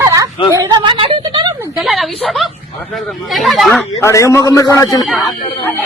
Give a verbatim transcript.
ఏదో మాట్లాడుతున్నారు తెలంగాణ విషయం ఏం మొగం పెట్టుకొని వచ్చింది.